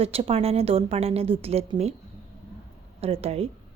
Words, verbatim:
स्वच्छ पाण्याने दोन पाण्याने धुतलेत मी रताळी.